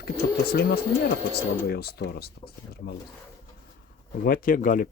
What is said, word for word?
Kaip čia tas lynas nėra toks labai jau storas, toks normalus. Va tiek gali